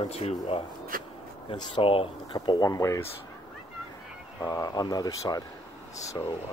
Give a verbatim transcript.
I'm going to uh, install a couple one-ways uh, on the other side. So. Uh,